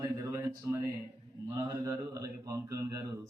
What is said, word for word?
నిర్వహించమని మనోహర్ గారు అలాగే పవన్ కళ్యాణ్ గారు